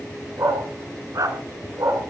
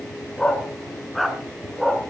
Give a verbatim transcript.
(no speech)